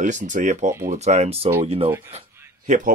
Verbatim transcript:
I listen to hip hop all the time, so you know, hip hop